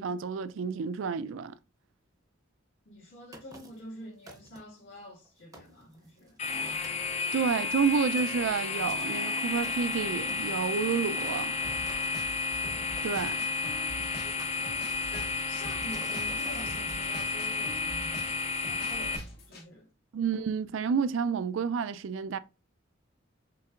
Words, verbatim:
啊，走走停停，转一转。你说的中部就是 New South Wales 这边吗？还是？对，中部就是有那个 Cooper Pedy， 有乌鲁鲁，对。嗯，反正目前我们规划的时间大。